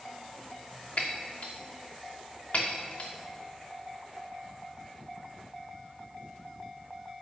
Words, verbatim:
(no speech)